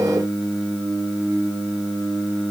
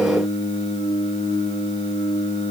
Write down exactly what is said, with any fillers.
(no speech)